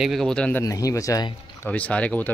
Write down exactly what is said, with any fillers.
एक भी कबूतर अंदर नहीं बचा है। तो अभी सारे कबूतर